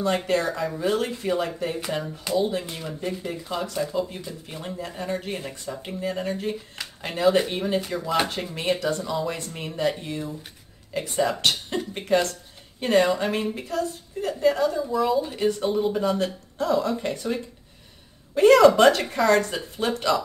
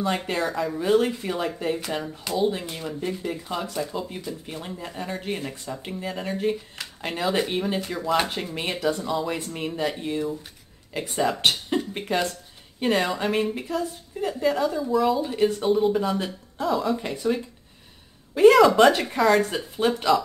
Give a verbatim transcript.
like they're, I really feel like they've been holding you in big, big hugs. I hope you've been feeling that energy and accepting that energy. I know that even if you're watching me, it doesn't always mean that you accept because, you know, I mean, because that, that other world is a little bit on the, oh, okay, so we, we have a bunch of cards that flipped up.